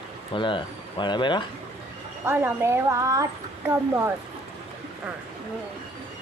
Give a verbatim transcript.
Mana? Warna merah? Warna merah, gambar. Ah.